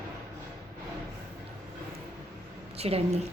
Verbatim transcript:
చూడండి